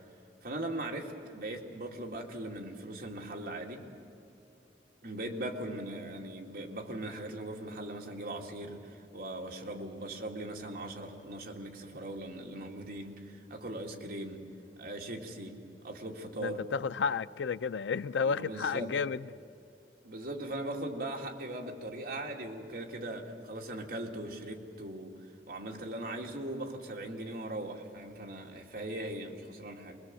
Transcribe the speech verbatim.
فانا لما عرفت بقيت بطلب اكل من فلوس المحل عادي. بقيت باكل من يعني ب- باكل من الحاجات اللي موجوده في المحل، مثلا اجيب عصير و- واشربه، بشرب لي مثلا عشرة اتناشر ميكس فراوله من اللي موجودين، اكل ايس كريم، آه، شيبسي، اطلب ده انت فطار. بتاخد حقك كده كده يعني انت واخد حقك بالظبط. جامد. بالظبط، فانا باخد بقى حقي بقى بالطريقه عادي، وكده كده خلاص انا اكلت وشربت و... وعملت اللي انا عايزه، وباخد سبعين جنيه واروح، فاهم؟ فانا فهي هي مش خسران حاجه.